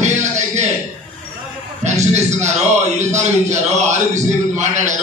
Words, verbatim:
మహిళలకైతే pension ఇస్తున్నారో, ఇల్లు స్థలం ఇచ్చారో, ఆరోగ్యశ్రీ గురించి మాట్లాడారో